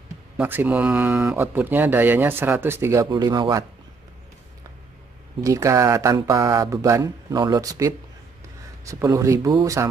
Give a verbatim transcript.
maksimum outputnya dayanya seratus tiga puluh lima watt. Jika tanpa beban, no load speed, sepuluh ribu sampai